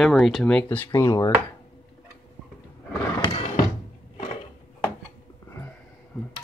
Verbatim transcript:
memory to make the screen work.